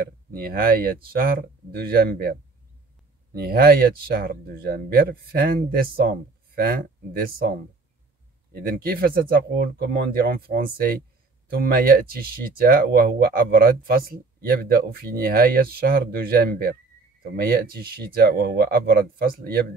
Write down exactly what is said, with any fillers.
نهاية شهر دجنبر نهاية شهر دجنبر fin décembre fin décembre. إذن كيف ستقول comment dire en français ثم يأتي الشتاء وهو أبرد فصل يبدأ في نهاية شهر دجنبر ثم يأتي الشتاء وهو أبرد فصل يبدأ